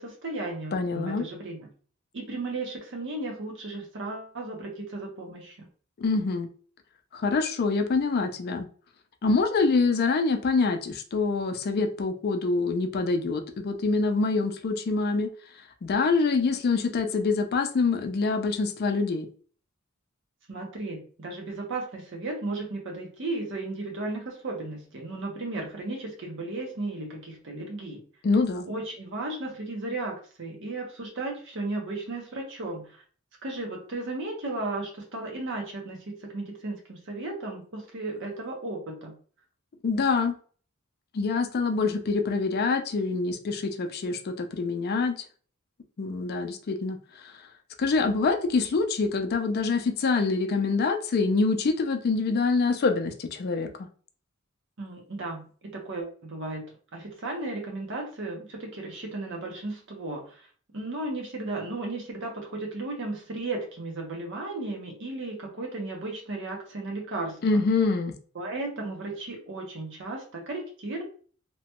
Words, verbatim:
состоянием в в Поняла. это же время. И при малейших сомнениях лучше же сразу обратиться за помощью. Мгм. Хорошо, я поняла тебя. А можно ли заранее понять, что совет по уходу не подойдет, вот именно в моем случае маме, даже если он считается безопасным для большинства людей? Смотри, даже безопасный совет может не подойти из-за индивидуальных особенностей, ну, например, хронических болезней или каких-то аллергий. Ну да. Очень важно следить за реакцией и обсуждать все необычное с врачом. Скажи, вот ты заметила, что стала иначе относиться к медицинским советам после этого опыта? Да, я стала больше перепроверять, и не спешить вообще что-то применять. М, Да, действительно. Скажи, а бывают такие случаи, когда вот даже официальные рекомендации не учитывают индивидуальные особенности человека? М, Да, и такое бывает. Официальные рекомендации все-таки рассчитаны на большинство, но не всегда, но не всегда подходят людям с редкими заболеваниями или какой-то необычной реакцией на лекарства. Угу. Поэтому врачи очень часто корректируют